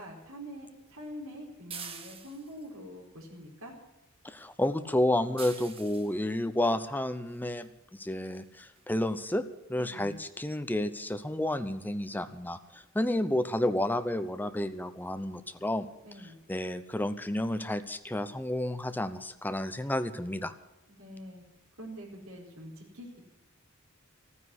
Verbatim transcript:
삶의, 삶의 균형을 성공으로 보십니까? 어 그쵸. 아무래도 뭐 일과 삶의 이제 밸런스를 잘 지키는 게 진짜 성공한 인생이지 않나. 흔히 뭐 다들 워라밸, 워라밸이라고 하는 것처럼 네. 네 그런 균형을 잘 지켜야 성공하지 않았을까라는 생각이 듭니다. 네. 그런데 그게 좀 지키기